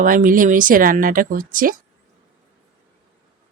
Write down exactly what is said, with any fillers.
সবাই মিলেমিশে রান্নাটা করছে।